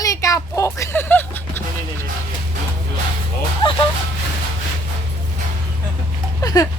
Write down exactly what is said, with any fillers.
นาฬิกาปลุกนี่นี่นี่นี่โอ้